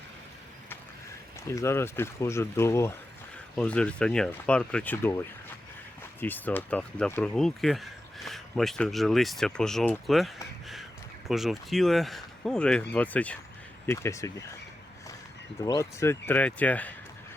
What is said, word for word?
І зараз підходжу до озерця. Ні, парк чудовий. Дійсно так, для прогулки. Бачите, вже листя пожовкле, пожовтіле. Ну, вже двадцять, яке сьогодні? двадцять третє